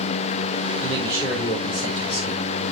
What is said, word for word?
making sure he opens into the skin.